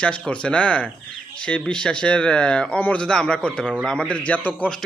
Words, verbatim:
বিশ্বাস করছে না, সেই বিশ্বাসের অমর্যাদা আমরা করতে পারবো না। আমাদের যত কষ্ট